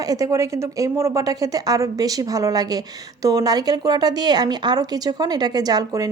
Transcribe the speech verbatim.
এতে করে কিন্তু এই মোরব্বাটা খেতে আরও বেশি ভালো লাগে। তো নারিকেল কোড়াটা দিয়ে আমি আরও কিছুক্ষণ এটাকে জাল করে